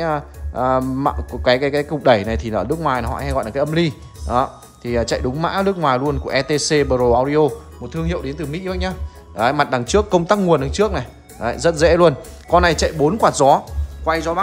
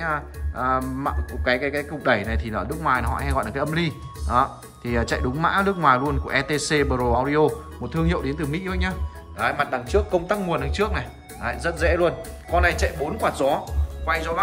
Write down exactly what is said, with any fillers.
uh, mã, cái cái cái cục đẩy này thì ở nước ngoài họ hay gọi là cái âm ly. Đó, thì uh, chạy đúng mã nước ngoài luôn của e tê xê Pro Audio, một thương hiệu đến từ Mỹ các nhá. Đấy, mặt đằng trước công tắc nguồn đằng trước này. Đấy, rất dễ luôn. Con này chạy bốn quạt gió, quay gió